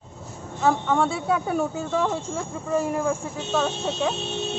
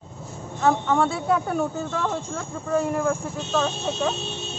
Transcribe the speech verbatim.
আমাদেরকে একটা নোটিশ দেওয়া হয়েছিল ত্রিপুরা ইউনিভার্সিটির তরফ থেকে